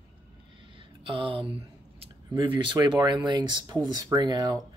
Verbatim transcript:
Um, remove your sway bar end links, pull the spring out,